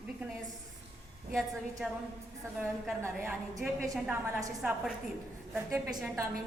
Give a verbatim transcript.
Weakness याचं विचारून सगळं करणार आहे. आणि जे पेशंट आम्हाला असे सापडतील तर ते पेशंट आम्ही